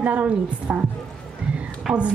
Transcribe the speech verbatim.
dla rolnictwa. Od